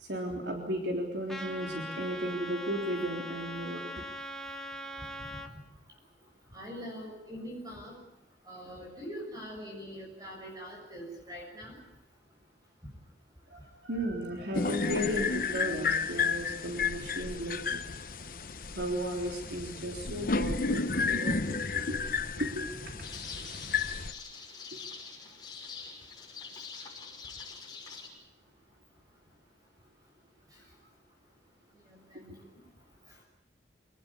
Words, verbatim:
some upbeat electronic music, anything with a good rhythm and melody. I love indie pop. Uh, do you have any favorite artists right now? Hmm, I have been really into Florence and the machine lately. Her voice is just so powerful. Yeah, thank you.